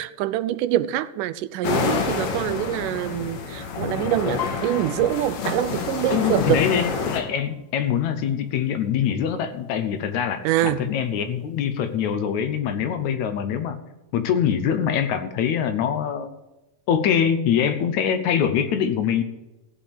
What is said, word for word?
Còn đâu những cái điểm khác mà chị thấy thì nó toàn như là, gọi là, đi đâu nhỉ? Đi nghỉ dưỡng thôi, Hạ Long thì không đi Ừm, dưỡng thì được. đấy, đấy, tức là em em muốn là xin cái kinh nghiệm đi nghỉ dưỡng tại tại vì thật ra là bản À, thân em thì em cũng đi phượt nhiều rồi ấy, nhưng mà nếu mà bây giờ mà nếu mà một chỗ nghỉ dưỡng mà em cảm thấy là nó ok thì em cũng sẽ thay đổi cái quyết định của mình.